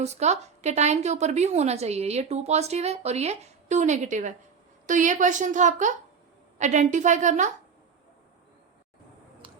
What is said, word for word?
उसका कैटायन के ऊपर भी होना चाहिए। ये टू पॉजिटिव है और ये टू नेगेटिव है। तो ये क्वेश्चन था आपका आइडेंटिफाई करना।